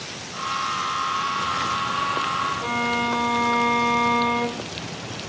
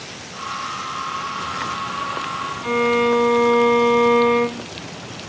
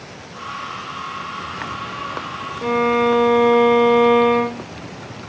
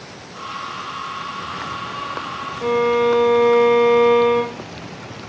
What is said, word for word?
(no speech)